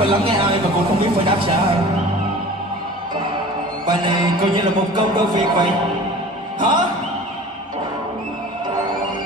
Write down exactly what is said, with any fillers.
Lắng nghe ai mà còn không biết phải đáp trả ai. Bài này coi như là một câu đôi việc vậy. Hả?